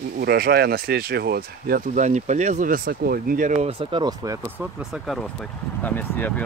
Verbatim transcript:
урожая на следующий год. Я туда не полезу высоко, дерево высокорослое, это сорт высокорослый. Там если я